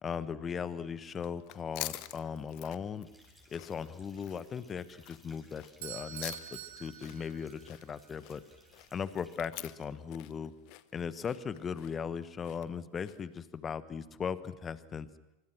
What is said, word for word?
um, the reality show called um, Alone. It's on Hulu. I think they actually just moved that to uh, Netflix too, so you may be able to check it out there. But I know for a fact it's on Hulu, and it's such a good reality show. Um, it's basically just about these twelve contestants